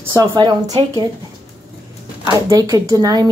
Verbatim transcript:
So if I don't take it, I, they could deny me